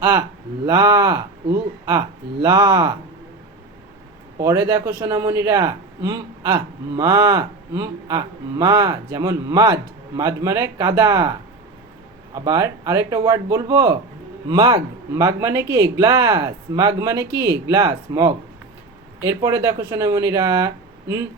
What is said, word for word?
আ লা উ আ লা। পরে দেখো সোনামণিরা উম আ মা উম আ মা, যেমন মাড, মাড মানে কাদা। আবার আরেকটা ওয়ার্ড বলবো মাগ, মাগ মানে কি গ্লাস, মাগ মানে কি গ্লাস মগ। এরপরে দেখো সোনামণিরা